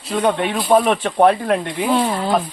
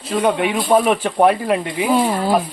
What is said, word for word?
Actual గా వెయ్యి రూపాయలు వచ్చే క్వాలిటీలు అండి ఇవి.